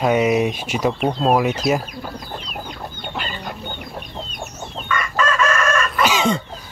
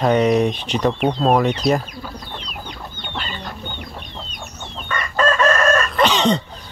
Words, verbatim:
thầy chỉ tao bút mò lên thia